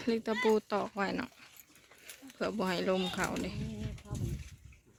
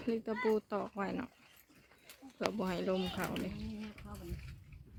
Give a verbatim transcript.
เล็กตะปูตอกไว้เนาะเผื่อบ่ให้ลมเขาเลย